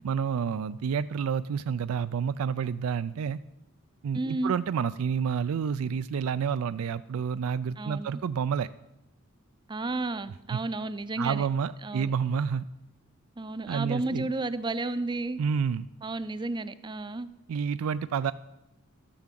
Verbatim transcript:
మనం థియేటర్‌లో చూసాం కదా! ఆ బొమ్మ కనపడిద్దా అంటే హ్మ్. హ్మ్. ఇప్పుడంటే మన సినిమాలు, సీరీస్‌లు ఇలా అనేవాళ్ళమండి. అప్పుడు నాకు గుర్తున్నంత అవును. వరకు బొమ్మలే. ఆ! అవునవును. ఆ నిజంగానే. బొమ్మ, ఈ అవును. బొమ్మ అవును. ఆ బొమ్మ అనేసి చూడు అది భలే ఉంది. హ్మ్. అవును. నిజంగానే. ఆ! ఈ ఇటువంటి పద